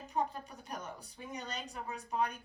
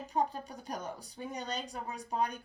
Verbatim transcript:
propped up with the pillows. Swing your legs over his body